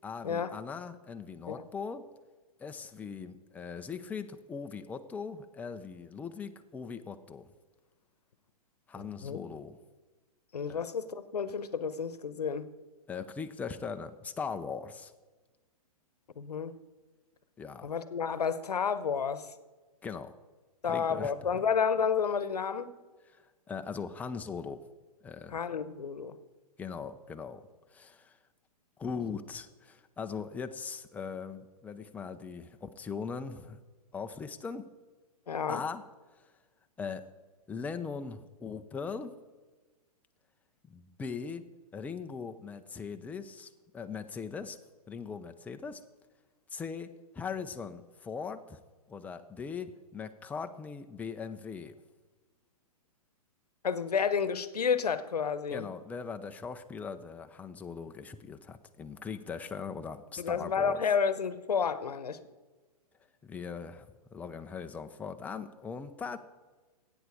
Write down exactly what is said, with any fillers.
A wie ja. Anna, N wie Nordpol, S wie äh, Siegfried, O wie Otto, L wie Ludwig, O wie Otto. Han Solo. Und was ist das für ein Film? Ich habe das nicht gesehen. Äh, Krieg der Sterne. Star Wars. Mhm. Ja. Aber warte mal, aber Star Wars. Genau. Star Wars. Dann sagen Sie nochmal die Namen. Äh, also Han Solo. Äh, Han Solo. Genau, genau. Gut. Also jetzt äh, werde ich mal die Optionen auflisten. Ja. A. Äh, Lennon Opel. B. Ringo Mercedes. Äh, Mercedes. Ringo Mercedes. C. Harrison Ford. Oder D. McCartney B M W. Also wer den gespielt hat quasi. Genau, wer war der Schauspieler, der Han Solo gespielt hat im Krieg der Sterne oder Star Wars. Das war doch Harrison Ford, meine ich. Wir loggen Harrison Ford an und da,